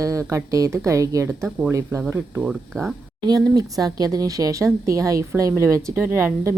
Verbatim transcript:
Cut ചെയ്ത് കഴുകിയെടുത്ത cauliflower ഇട്ട് കൊടുക്കുക. ഇനി ഒന്ന് മിക്സ് ആക്കിയതിന് ശേഷം തീ ഹൈ ഫ്ലെയിമിൽ വെച്ചിട്ട് ഒരു രണ്ട്